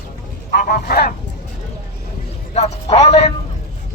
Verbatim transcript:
of a friend that's calling